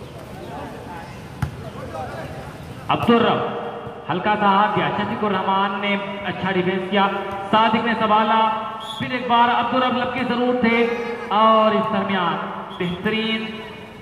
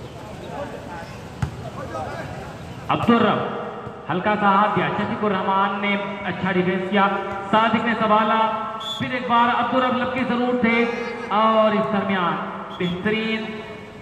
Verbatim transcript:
अब्दुल हल्का सा हाथ दिया, शफीकुर रहमान ने अच्छा डिफेंस किया, सादिक ने संभाला, फिर एक बार अब्दुल लब की जरूर थे और इस दरमियान बेहतरीन